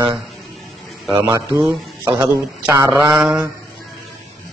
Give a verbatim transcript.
uh, madu. Salah satu cara